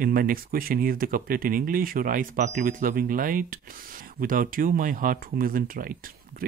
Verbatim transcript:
In my next question, here's the couplet in English. Your eyes sparkle with loving light. Without you, my heart home isn't right. Great.